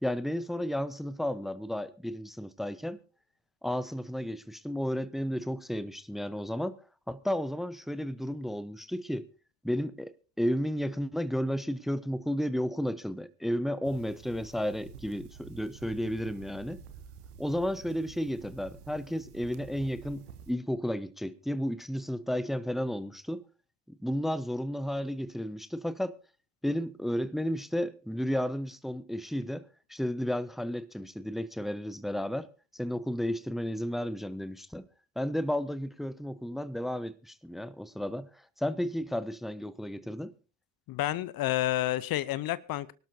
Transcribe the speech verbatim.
Yani beni sonra yan sınıfa aldılar. Bu da birinci sınıftayken. A sınıfına geçmiştim. O öğretmenimi de çok sevmiştim yani o zaman. Hatta o zaman şöyle bir durum da olmuştu ki benim e- evimin yakınında Gölbaşı İlköğretim Okulu diye bir okul açıldı. Evime on metre vesaire gibi sö- söyleyebilirim yani. O zaman şöyle bir şey getirdiler. Herkes evine en yakın ilkokula gidecek diye. Bu üçüncü sınıftayken falan olmuştu. Bunlar zorunlu hale getirilmişti. Fakat benim öğretmenim işte müdür yardımcısı da onun eşiydi. İşte dedi ben halledeceğim işte dilekçe veririz beraber. Senin okul değiştirmene izin vermeyeceğim demişti. Ben de Baldak İlköğretim Okulu'ndan devam etmiştim ya o sırada. Sen peki kardeşini hangi okula getirdin? Ben eee, şey Emlak Bank